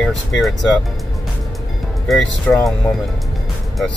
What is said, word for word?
Her spirits up. Very strong woman.